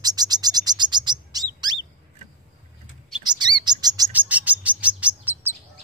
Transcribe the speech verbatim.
(no speech)